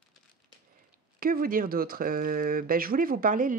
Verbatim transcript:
Que vous dire d'autre? Heu, bah, je voulais vous parler